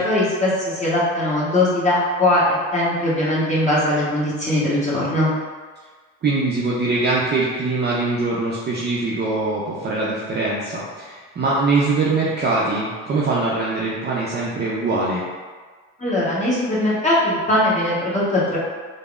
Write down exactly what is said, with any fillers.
spesso si adattano dosi d'acqua e tempi ovviamente in base alle condizioni del giorno. Quindi si può dire che anche il clima di un giorno specifico può fare la differenza. Ma nei supermercati come fanno a rendere il pane sempre uguale? Allora, nei supermercati il pane viene prodotto attraverso